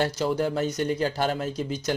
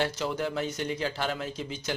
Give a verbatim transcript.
चौदह मई से लेकर अठारह मई के बीच चल